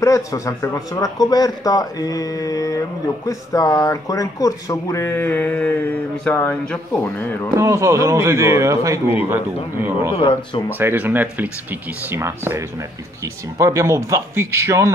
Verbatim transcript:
prezzo sempre con sovraccoperta. E oddio, questa è ancora in corso pure, mi sa, in Giappone, vero? Non lo so, se non lo sai te, fai tu, fai tu. Non mi ricordo, però insomma. Serie su Netflix fichissima, serie su Netflix fichissima. Poi abbiamo The Fiction,